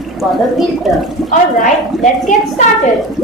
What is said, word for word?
for the filter. Alright, let's get started.